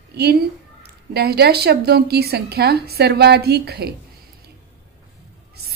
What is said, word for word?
In dash dash शब्दों की संख्या सर्वाधिक है।